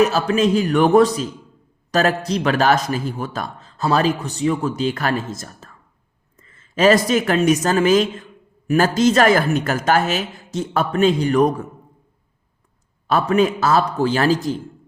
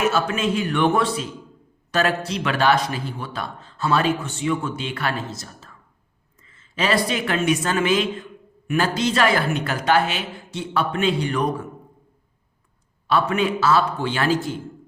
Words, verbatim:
अपने ही लोगों से तरक्की बर्दाश्त नहीं होता, हमारी खुशियों को देखा नहीं जाता। ऐसे कंडीशन में नतीजा यह निकलता है कि अपने ही लोग अपने आप को यानी कि